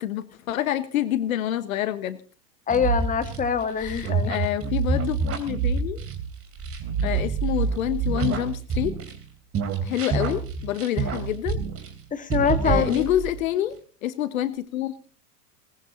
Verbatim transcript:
كنت باتفرج عليه كتير جدا وانا صغيره بجد. ايوه انا عارفاه، هو لذيذ قوي. آه في برضه فيلم تاني آه اسمه واحد وعشرين جامب ستريت، حلو قوي برضه، بيضحك جدا. سمعت آه ليه عنه. جزء تاني اسمه اتنين وعشرين.